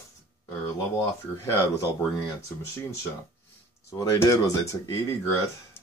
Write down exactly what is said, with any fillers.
or level off your head without bringing it to machine shop. So what I did was I took eighty grit